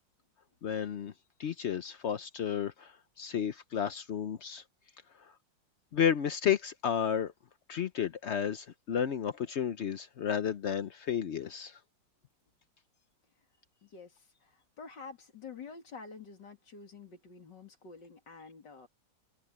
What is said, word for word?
when teachers foster safe classrooms where mistakes are treated as learning opportunities rather than failures. Yes, perhaps the real challenge is not choosing between homeschooling and uh,